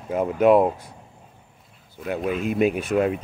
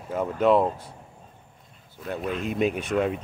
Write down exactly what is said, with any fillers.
for our dogs. So that way he making sure everything